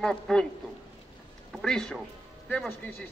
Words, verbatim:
Punto. Por iso, temos que insistir